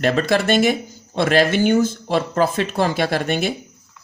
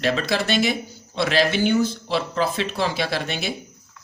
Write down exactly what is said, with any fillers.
debit कर देंगे और रेवेन्यूज और प्रॉफिट को हम क्या कर देंगे,